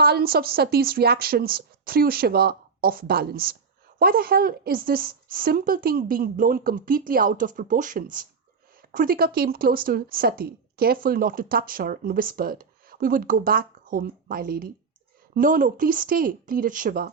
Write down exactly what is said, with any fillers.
balance of Sati's reactions threw Shiva off balance. Why the hell is this simple thing being blown completely out of proportions? Kritika came close to Sati, careful not to touch her, and whispered, "We would go back home, my lady." "No, no, please stay," pleaded Shiva.